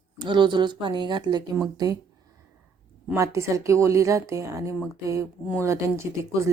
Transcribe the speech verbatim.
रोज रोज पाणी घातलं की मग ते मातीसारखी ओली राहते आणि मग ते मुळं त्यांची ते कुजली